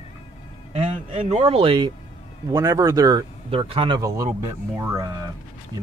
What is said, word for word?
And and normally, whenever they're they're kind of a little bit more, uh, you